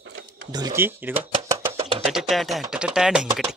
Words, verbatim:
ढोलकी ये देखो